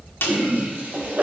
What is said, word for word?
(no speech)